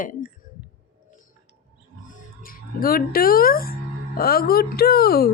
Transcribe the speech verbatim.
Guddu ও Guddu